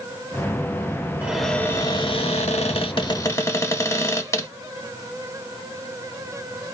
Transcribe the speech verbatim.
(no speech)